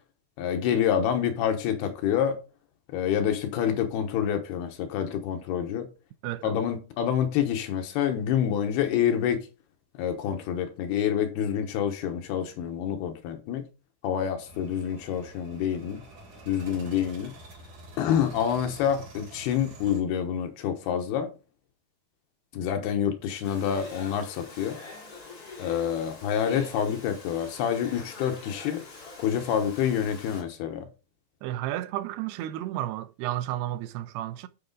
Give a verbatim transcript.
E, geliyor adam bir parçayı takıyor. E, ya da işte kalite kontrolü yapıyor mesela kalite kontrolcü. Evet. Adamın adamın tek işi mesela gün boyunca airbag e, kontrol etmek. Airbag düzgün çalışıyor mu, çalışmıyor mu onu kontrol etmek. Hava yastığı düzgün çalışıyor mu, değil mi? Düzgün mü, değil mi? Ama mesela Çin uyguluyor bunu çok fazla. Zaten yurt dışına da onlar satıyor. Ee, hayalet fabrika yapıyorlar. Sadece üç dört kişi koca fabrikayı yönetiyor mesela. E, Hayalet Fabrika'nın şey durum var ama yanlış anlamadıysam şu an için.